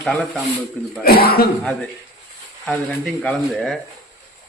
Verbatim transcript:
தலை தாம்பு இருக்குது பாருங்க, அது அது ரெண்டையும் கலந்து